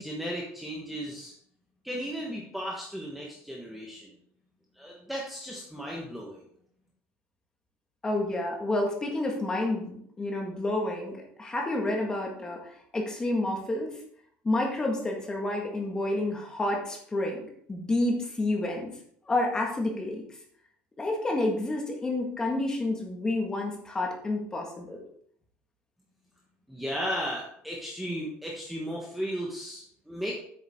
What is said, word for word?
Genetic changes can even be passed to the next generation. Uh, that's just mind blowing. Oh yeah. Well, speaking of mind, you know, blowing, have you read about uh, extremophils? Microbes that survive in boiling hot spring, deep sea vents, or acidic lakes. Life can exist in conditions we once thought impossible. Yeah, extreme extremophiles make